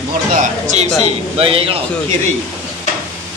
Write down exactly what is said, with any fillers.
भर्ता चिप्सी बैगण खीरी